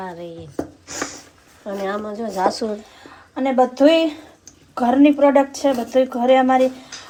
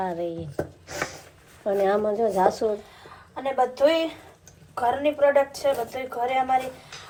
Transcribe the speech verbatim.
આ રહી અને આમાં જો જાસૂદ અને બધુંય ઘરની પ્રોડક્ટ છે, બધુંય ઘરે અમારી